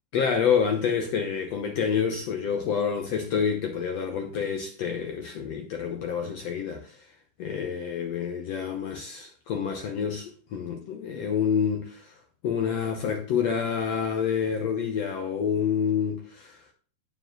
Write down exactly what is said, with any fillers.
Claro, antes que con veinte años pues yo jugaba al baloncesto y te podía dar golpes te- y te recuperabas enseguida. Eh, ya más, con más años, mm, eh, un- una fractura de rodilla o un